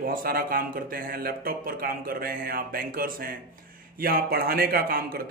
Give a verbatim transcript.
बहुत सारा काम करते हैं, लैपटॉप पर काम कर रहे हैं, आप बैंकर्स हैं या आप पढ़ाने का काम करते हैं।